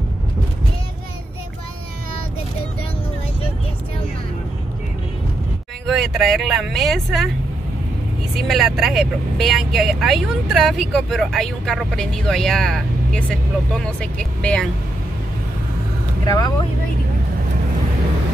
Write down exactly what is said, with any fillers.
Vengo de traer la mesa y sí me la traje, pero vean que hay un tráfico, pero hay un carro prendido allá que se explotó, no sé qué. Vean, grabamos y